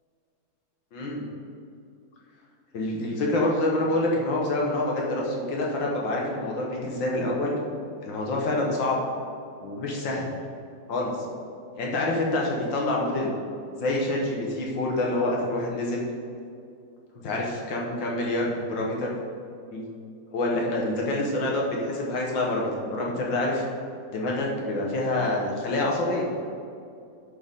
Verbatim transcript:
ال- الفكرة برضو زي ما انا بقولك ان هو بسبب ان هو مجال دراستي وكده، فانا ببقى عارف الموضوع بيجي ازاي من الاول. الموضوع فعلا صعب ومش سهل خالص. يعني انت عارف، انت عشان يطلع موديل زي شات جي بي تي فور ده اللي هو اخر واحد نزل، انت عارف كام كام مليار بارامتر فيه؟ هو اللي احنا الذكاء الاصطناعي ده بيتحسب بحاجة اسمها بارامتر. البارامتر ده، عارف، دماغك بيبقى فيها خلايا عصبية.